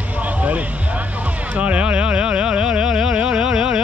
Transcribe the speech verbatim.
Ready? Allez, allez, allez, allez, allez, allez, allez, allez, allez, allez.